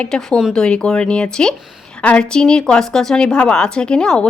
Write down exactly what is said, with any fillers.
একটা ফোম তৈরি করে নিয়েছি। আর চিনির কসকসানি ভাব আছে কিনা অবশ্যই